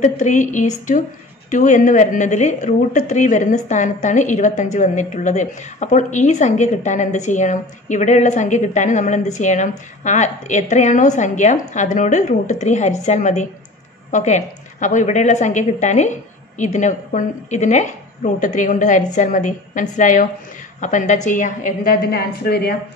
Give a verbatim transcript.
Root three is to to എന്ന് വരുന്നതിൽ root three വരുന്ന സ്ഥാനത്താണ് ഇരുപത്തഞ്ച് വന്നിട്ടുള്ളത്. അപ്പോൾ ഈ സംഖ്യ കിട്ടാൻ എന്ത് ചെയ്യണം? ഇവിടെയുള്ള സംഖ്യ കിട്ടാൻ നമ്മൾ എന്ത് ചെയ്യണം? ആ എത്രയാണോ സംഖ്യ അതിനോട് റൂട്ട് ത്രീ ഹരിച്ചാൽ മതി. ഓക്കെ, അപ്പോൾ ഇവിടെയുള്ള സംഖ്യ കിട്ടാൻ ഇതിനെ ഇതിനെ റൂട്ട് ത്രീ കൊണ്ട് ഹരിച്ചാൽ മതി. മനസ്സിലായോ? അപ്പം എന്താ ചെയ്യുക? എന്താ അതിൻ്റെ ആൻസർ വരിക?